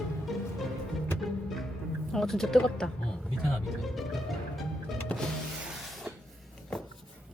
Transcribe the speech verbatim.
어 진짜 뜨겁다. 어 밑에 나 밑에.